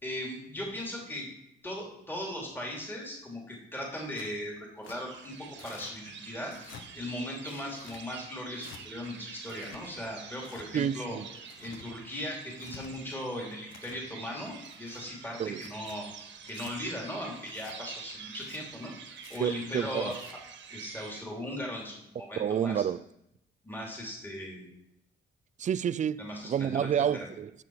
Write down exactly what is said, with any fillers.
Em, yo pienso que todo todos los países como que tratan de recordar un poco para su identidad el momento más como más glorioso que tuvieron en su historia, ¿no? O sea, veo, por Sí, ejemplo, sí. en Turquía que piensan mucho en el Imperio Otomano y es así parte que no que no olvida, ¿no? Aunque ya pasó hace mucho tiempo, ¿no? O el Qué, qué Imperio bueno. este, austrohúngaro en su momento más Austrohúngaro. más, este, Sí, sí, sí. de más Como más esplendor, de etcétera. auge.